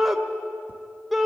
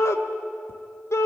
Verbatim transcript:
(no speech)